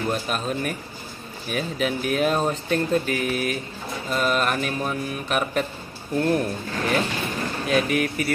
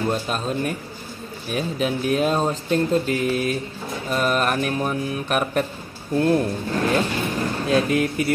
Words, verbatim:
dua tahun nih ya, dan dia hosting tuh di uh, Anemone Carpet ungu ya. Ya di video